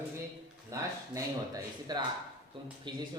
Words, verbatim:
भी नाश नहीं होता। इसी तरह तुम फिजिक्स में